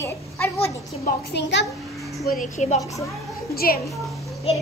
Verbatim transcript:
और वो देखिए बॉक्सिंग का, वो देखिए बॉक्सिंग जिम।